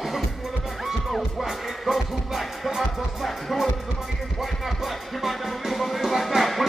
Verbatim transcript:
People in the back, but you know who's whack. Those who lack, the odds are slack. The world is the money is white, not black. You might never leave a man like that.